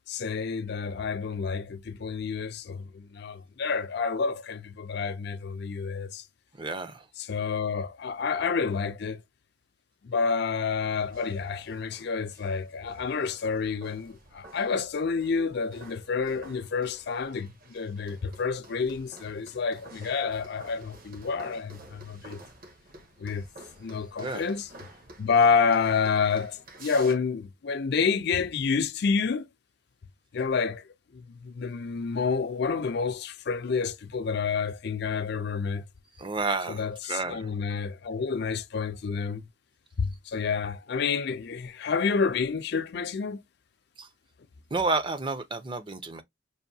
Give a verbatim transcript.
say that I don't like the people in the U S. So no, there are a lot of kind people that I've met in the U S. Yeah. So I, I I really liked it. But but yeah, here in Mexico, it's like a- another story. When I was telling you that in the first in the first time, the the, the, the first greetings, there is like, oh my god, I, I I don't know who you are. I'm, I'm a bit with no Yeah. confidence. But yeah, when when they get used to you, they're like the mo- one of the most friendliest people that I think I've ever met. So Wow. that's I God. mean, a, a really nice point to them. So yeah, I mean, have you ever been here to Mexico? No, I, I've not. I've not been to.